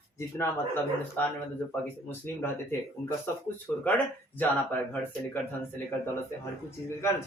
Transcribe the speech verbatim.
जितना मतलब हिंदुस्तान में मतलब जो पाकिस्तान मुस्लिम रहते थे उनका सब कुछ छोड़कर जाना पड़ा, घर से लेकर धन से लेकर दौलत से हर कुछ चीज लेकर